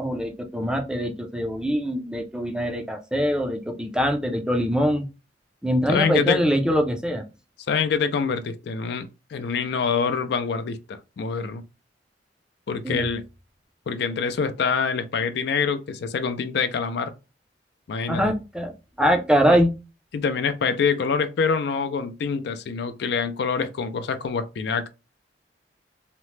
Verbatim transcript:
le echo tomate, le echo cebollín, le echo vinagre casero, le echo picante, le echo limón. Mientras ¿Saben que te, le echo lo que sea. ¿Saben que te convertiste en un, en un innovador vanguardista, moderno? Porque, el, porque entre eso está el espagueti negro que se hace con tinta de calamar. Imagínate. Ajá, ah, caray. Y también espagueti de colores, pero no con tinta, sino que le dan colores con cosas como espinaca.